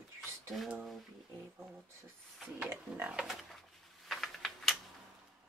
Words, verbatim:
Would you still be able to see it? No.